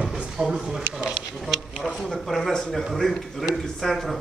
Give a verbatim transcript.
ставлю колектора. На рахунок перенесення ринків з центру